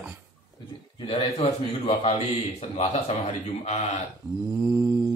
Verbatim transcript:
Cuci darah itu seminggu dua kali, Selasa sama hari Jumat. Hmm.